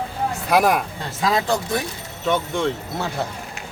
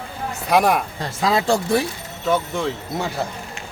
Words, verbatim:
ছানা, হ্যাঁ ছানা, টক দই, টক দই, মাঠা।